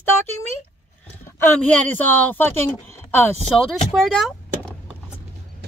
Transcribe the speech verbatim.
stalking me. Um, he had his all fucking uh, shoulders squared out.